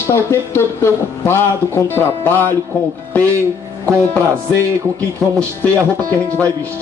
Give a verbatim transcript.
Está o tempo todo preocupado com o trabalho, com o ter, com o prazer, com o que vamos ter, a roupa que a gente vai vestir.